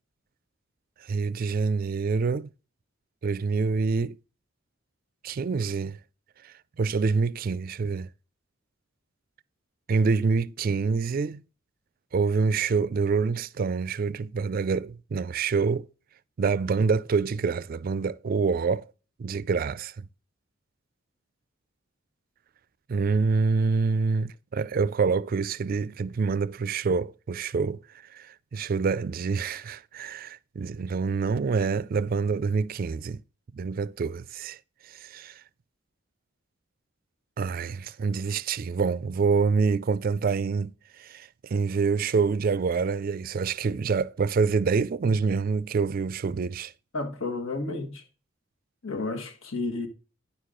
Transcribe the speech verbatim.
Rio de Janeiro, dois mil e quinze. Postou dois mil e quinze, deixa eu ver. Em dois mil e quinze, houve um show do Rolling Stone, show de banda, gra- não, show da banda Tô de Graça, da banda U O de Graça. Hum, é, eu coloco isso, ele sempre me manda pro show, o show, o show da, de, de- então não é da banda dois mil e quinze, dois mil e quatorze. Ai, desisti. Bom, vou me contentar em, em ver o show de agora, e é isso. Eu acho que já vai fazer dez anos mesmo que eu vi o show deles. Ah, provavelmente. Eu acho que